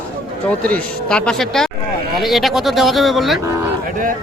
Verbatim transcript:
চৌত্রিশ। তার পাশেরটা তাহলে এটা কত দেওয়া যাবে বললেন?